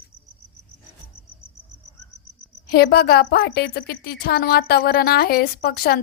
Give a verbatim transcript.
हे बघा, पहाटेचं किती छान वातावरण आहे. पक्ष्यांचं